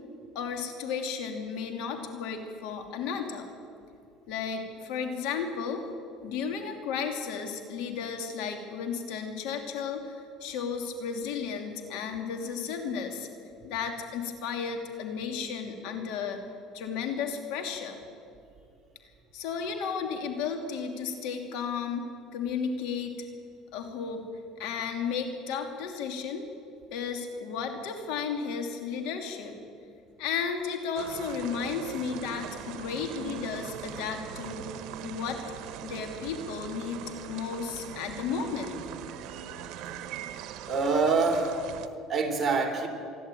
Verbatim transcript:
or situation may not work for another. Like, for example, during a crisis, leaders like Winston Churchill shows resilience and decisiveness that inspired a nation under tremendous pressure. So, you know, the ability to stay calm, communicate a hope, and make tough decisions is what defined his leadership. And it also reminds me that great leaders adapt to what their people need most at the moment. Uh, exactly.